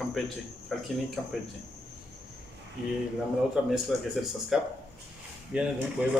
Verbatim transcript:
Campeche, Jalquini Campeche. Y la otra mezcla, que es el Sascap, viene de un pueblo